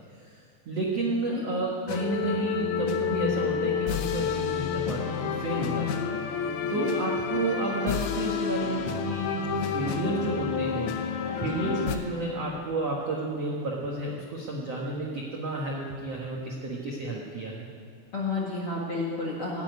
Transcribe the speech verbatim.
लेकिन अ, कहीं न कहीं कभी-कभी ऐसा होता है कि हम उसको अचीव नहीं कर पाते हैं, फेल हो जाते हैं। तो आपको आप बता सकते हैं इसके बारे में कि जो फेलियर जो होते हैं, फेलियर्स ने जो है आपको आपका जो मेन पर्पज़ है उसको समझाने में कितना हेल्प किया है और किस तरीके से हेल्प किया है? अ, जी हाँ, बिल्कुल। अ,